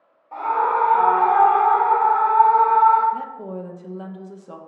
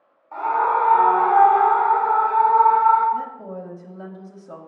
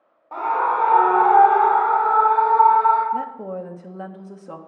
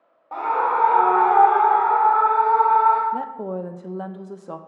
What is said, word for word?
Net boil until lentils are soft.